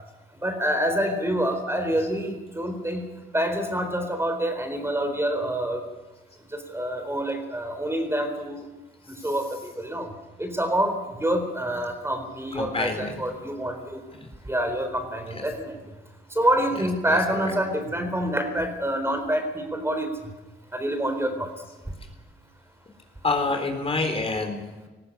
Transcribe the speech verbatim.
But uh, as I grew up, I really don't think pets is not just about their animal, or we are uh, just uh, or like uh, owning them to show off the people. No, it's about your uh, company, your presence, Companion. what you want to, yeah, your companion, Yes. definitely. So, what do you Yes, think? that's Pet owners correct. are different from net pet, uh, non-pet people. What do you think? I really want your thoughts. Uh, in my end,